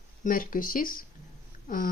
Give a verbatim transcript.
Merkusis